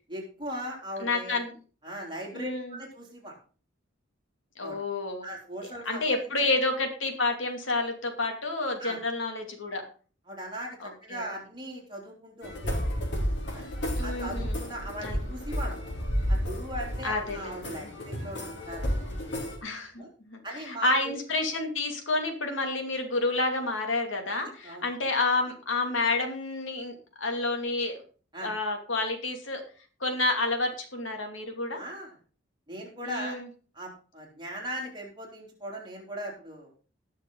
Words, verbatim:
ఎక్కువ ఆవిడని నాకన్ ఆ! హ్మ్. లైబ్రరీలోనే చూసేవాళ్ళం. ఆవిడ. ఓహ్! ఆ! ఎ సోషల్ అంటే ఎప్పుడు సబ్జెక్ట్స్ ఏదో ఒకటి పాఠ్యాంశాలతో పాటు ఆ! జనరల్ నాలెడ్జ్ గూడా. ఆవిడ అలాగా ఓకే. చక్కగా అన్నీ చదువుకుంటూ వచ్చేవారు. ఆ! ఆ హుహు. చదువుకున్న అవన్నీ అన్ చూసేవాళ్ళం. ఆ గురువు అంటే అబ్బా! ఆవిడ అదేలెండి. లైబ్రరీలోనే ఉంటారు. ఆ! అని ఆ మాకు ఇన్‌స్పిరేషన్ తీసుకొని ఇప్పుడు మళ్ళీ మీరు గురువులాగా మారారు గదా! అవును. అంటే ఆహ్, ఆ మేడంని ఆహ్, లోని ఆ! ఆహ్, క్వాలిటీస్ కొన్ని అలవరుచుకున్నారా మీరు గూడా? ఆ! నేను కూడా హ్మ్. ఆ ప జ్ఞానాన్ని పెంపొందించుకోవడం నేను కూడా ఇప్పుడు